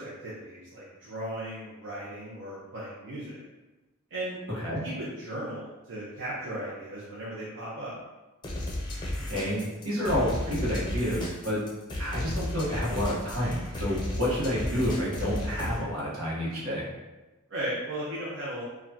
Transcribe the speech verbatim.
activities like drawing, writing, or playing music. And Okay. keep a journal to capture ideas whenever they pop up. Okay. These are all pretty good ideas, but I just don't feel like I have a lot of time. So what should I do if I don't have a lot of time each day? Right. Well, if you don't have a